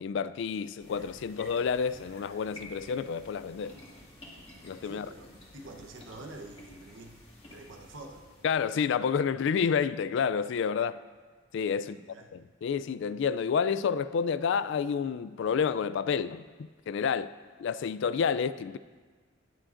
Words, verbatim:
invertís cuatrocientos dólares en unas buenas impresiones, pero después las vendés. Las terminás. ¿Y cuatrocientos dólares? Imprimís tres, cuatro fotos. Claro, sí, tampoco no imprimís veinte, claro, sí, es verdad. Sí, eso. Sí, sí, te entiendo. Igual eso responde acá, hay un problema con el papel general. Las editoriales que